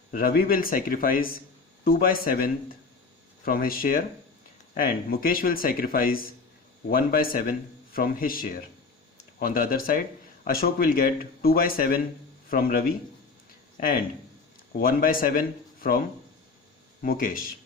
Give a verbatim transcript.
Ravi will sacrifice two by seventh from his share and Mukesh will sacrifice one by seven from his share. On the other side, Ashok will get two by seven from Ravi and one by seven from Mukesh.